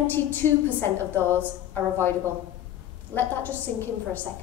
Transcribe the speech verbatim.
twenty-two percent of those are avoidable. Let that just sink in for a second.